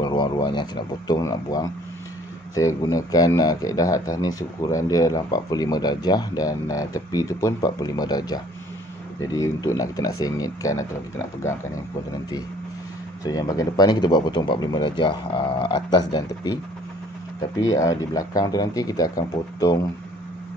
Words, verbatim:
ruang-ruangnya saya nak potong, nak buang. Saya gunakan uh, kaedah atas ni ukuran dia adalah empat puluh lima darjah dan uh, tepi tu pun empat puluh lima darjah. Jadi untuk nak kita nak sengitkan atau kita nak pegangkan yang pun nanti. So yang bahagian depan ni kita buat potong empat puluh lima darjah uh, atas dan tepi. Tapi uh, di belakang tu nanti kita akan potong